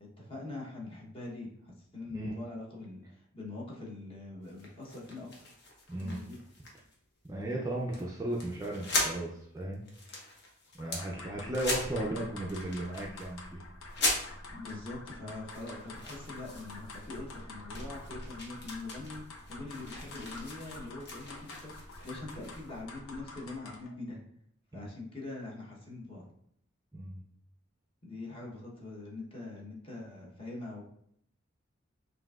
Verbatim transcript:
اتفقنا احنا بنحبها ليه؟ حسيت ان الموضوع له علاقه بال... بالمواقف اللي بتاثر فينا اكتر. ما هي طالما بتوصل لك مشاعر انت خلاص فاهم، هتلاقي وقت ما بينك وما بين اللي معاك يعني بالظبط. فخلاص بتحس لا ان في ألفة في الموضوع، في ألفة ممكن نغني ومين اللي بيحب الأغنية اللي هو كأنك انت باش انت اكيد عديت بنفس اللي انا عديت بيه ده، فعشان كده احنا حاسين ببعض. دي حاجة اتبسطت ان انت ان انت فاهمها اهو.